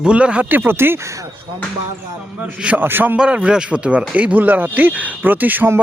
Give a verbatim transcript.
ভুল্লার হাটটি প্রতি সোমবার আর বৃহস্পতিবার, এই ভুল্লার হাটটি প্রতি সোমবার